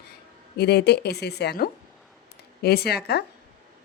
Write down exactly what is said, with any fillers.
ఇదైతే వేసేసాను. వేసాక